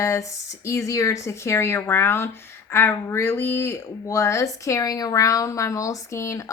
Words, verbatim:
It's easier to carry around. I really was carrying around my Moleskine